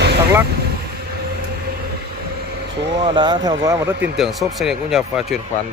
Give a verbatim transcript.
Đắk Lắk. Số đã theo dõi và rất tin tưởng shop xe điện cũng nhập và chuyển khoản